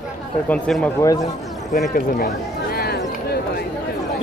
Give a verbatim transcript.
Se acontecer uma coisa, pleno casamento.